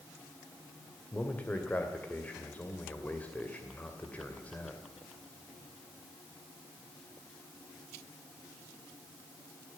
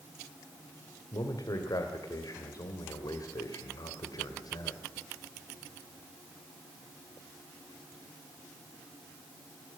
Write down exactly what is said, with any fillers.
Momentary gratification is only a way station, not the journey's end.